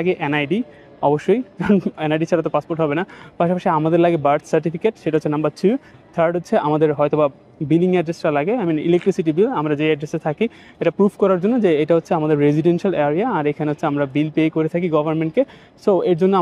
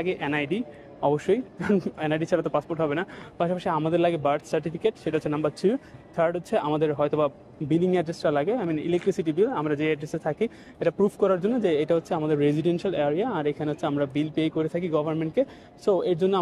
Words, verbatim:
লাগে এনআইডি অবশ্যই, কারণ এনআইডি ছাড়া তো পাসপোর্ট হবে না। পাশাপাশি আমাদের লাগে বার্থ সার্টিফিকেট, সেটা হচ্ছে নাম্বার টু। থার্ড হচ্ছে আমাদের হয়তো বা বিলিং অ্যাড্রেসটা লাগে, আই মিন ইলেকট্রিসিটি বিল, আমরা যে অ্যাড্রেসে থাকি এটা প্রুফ করার জন্য যে এটা হচ্ছে আমাদের রেজিডেন্সিয়াল এরিয়া আর এখানে হচ্ছে আমরা বিল পে করে থাকি গভর্নমেন্টকে। সো এর জন্য